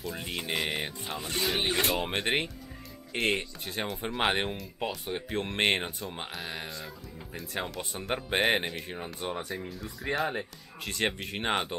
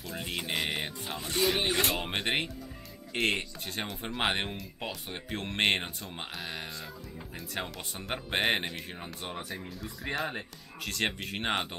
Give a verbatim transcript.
colline, sa, una decina di chilometri, e ci siamo fermati in un posto che più o meno, insomma, eh, pensiamo possa andare bene, vicino a una zona semi-industriale. Ci si è avvicinato